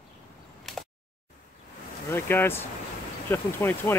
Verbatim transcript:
Alright guys, Jeff from twenty twenty.